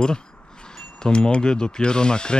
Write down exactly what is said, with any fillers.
to mogę dopiero nakręcić.